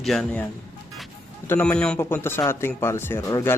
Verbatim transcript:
Diyan, yan. Ito naman yung papunta sa ating pulser or